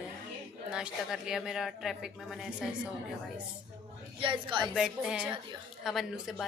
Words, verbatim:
नाश्ता कर लिया मेरा, ट्रैफिक में मैंने ऐसा ऐसा हो गया गाइस। अब बैठते हैं हम अन्नू से बात